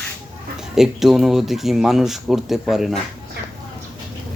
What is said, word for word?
একটু অনুভূতি কি মানুষ করতে পারে না?